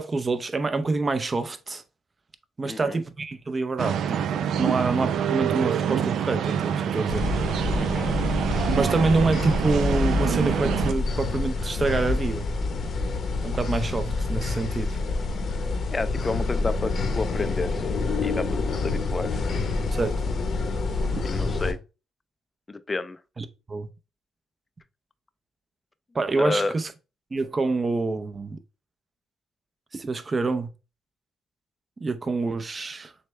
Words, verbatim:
com os outros, é, é um bocadinho mais soft, mas está tipo bem equilibrado. Não há, não há propriamente uma resposta correta, estou a dizer. Mas também não é tipo uma cena que vai te propriamente estragar a vida. É um bocado mais soft nesse sentido. É, tipo, é uma coisa que dá para tu aprender e dá para tu se habituar. Certo. E não sei. Depende. Pá, eu uh... acho que se ia com o. Se tivesse escolher um, ia com os.